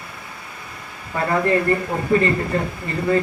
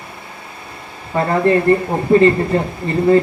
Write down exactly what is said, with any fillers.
പരാതി എഴുതി ഒപ്പിടിപ്പിച്ച് ഇരുന്നൂറ്റി